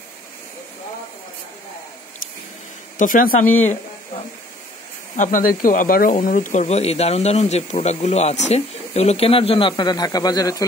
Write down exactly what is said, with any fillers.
তো ফ্রেন্ডস, আমি আপনাদেরকেও আবারও অনুরোধ করব, এই দারুণ দারুণ যে প্রোডাক্টগুলো আছে এগুলো কেনার জন্য আপনারা ঢাকা বাজারে চলে